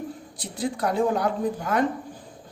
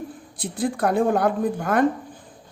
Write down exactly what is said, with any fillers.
चित्रित काले व लाल में भान